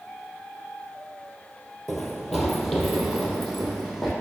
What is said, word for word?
(no speech)